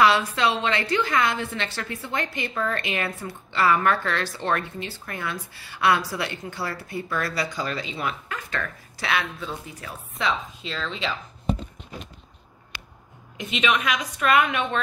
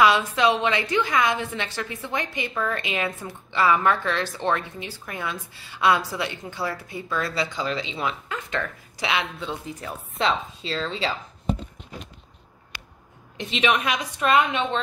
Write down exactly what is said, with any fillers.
Um, so what I do have is an extra piece of white paper and some uh, markers, or you can use crayons um, so that you can color the paper the color that you want after to add little details. So here we go. If you don't have a straw, no worries.